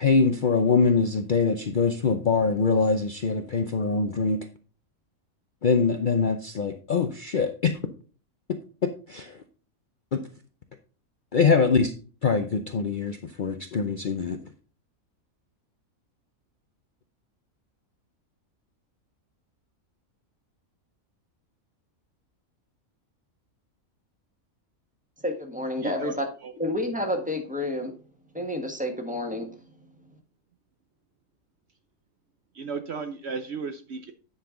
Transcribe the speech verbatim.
pain for a woman is the day that she goes to a bar and realizes she had to pay for her own drink. Then, then that's like, oh shit. But they have at least probably a good twenty years before experiencing that. Say good morning to everybody. When we have a big room, we need to say good morning. You know, Tony, as you were speaking,